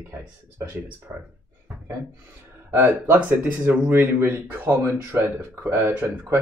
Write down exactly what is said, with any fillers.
the case, especially if it's pro. Okay. Uh, like I said, this is a really, really common trend of uh, trend of questions.